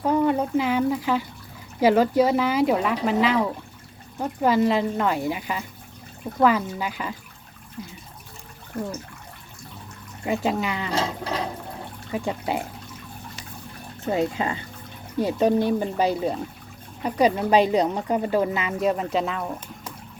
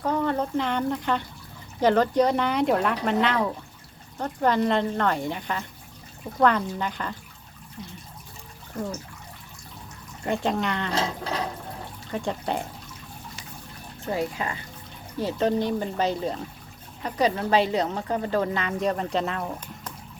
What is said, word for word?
ก็รดน้ำนะคะอย่ารดเยอะนะเดี๋ยวรากมันเน่ารดวันละหน่อยนะคะทุกวันนะคะก็จะงามก็จะแตกสวยค่ะเนี่ยต้นนี้มันใบเหลืองถ้าเกิดมันใบเหลืองมันก็โดนน้ำเยอะมันจะเน่า